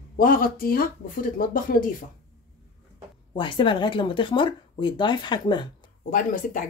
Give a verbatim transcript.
وهغطيها بفوطة مطبخ نظيفة وهسيبها لغاية لما تخمر ويتضاعف حجمها. وبعد ما سبت